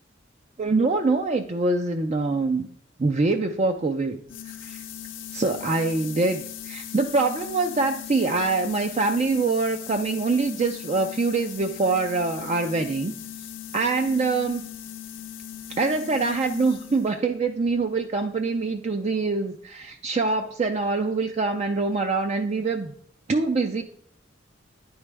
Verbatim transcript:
No, no, it was in um, way before COVID. So I did. The problem was that, see, I, my family were coming only just a few days before uh, our wedding. And um, as I said, I had nobody with me who will accompany me to these shops and all, who will come and roam around. And we were too busy